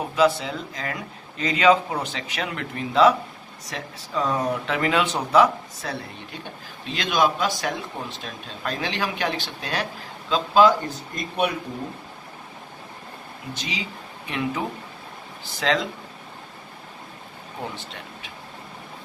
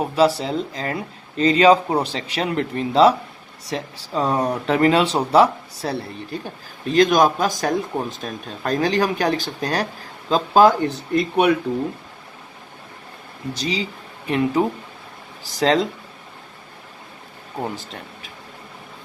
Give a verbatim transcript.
of the cell and area of cross section between the terminals of the cell है ये, ठीक है। तो ये जो आपका सेल कांस्टेंट है। फाइनली हम क्या लिख सकते हैं, kappa is equal to ji into cell constant.